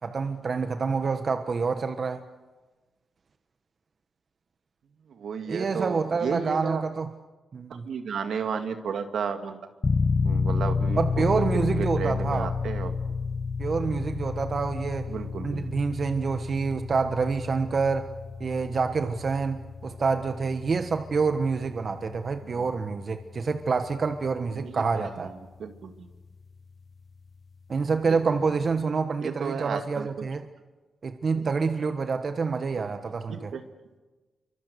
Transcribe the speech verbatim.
खत्म, ट्रेंड खत्म हो गया उसका, अब कोई और चल रहा है। वही है ये तो। सब होता रहता यही है गानों यार, का तो। हम्म। अभी गाने वाने थोड़ा सा मतलब मतलब अभी और प्योर धीरे म्यूजिक धीरे जो होता ट्रेंड था, में आते हैं। और प्योर म्यूजिक जो होता था वो ये बिल्कुल पंडित बिल्कुल। भीमसेन जोशी, उस्ताद रविशंकर, ये जाकिर हुसैन उस्ताद जो थे, ये सब प्योर म्यूजिक बनाते थे भाई, प्योर म्यूजिक जिसे क्लासिकल प्योर म्यूजिक कहा जाता है। बिल्कुल बिल्कुल। इन सब के जब कंपोजिशन सुनो, ये पंडित तो रवि है चौरसिया आजकल जो थे, कुछ इतनी तगड़ी फ्लूट बजाते थे, मजा ही आ जाता था सुन के।